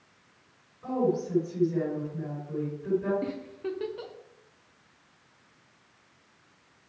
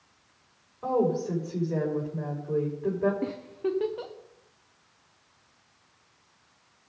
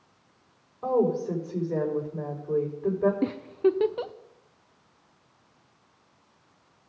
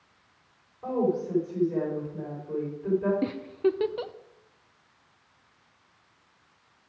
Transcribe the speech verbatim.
"Oh," said Suzanne with mad glee, "the best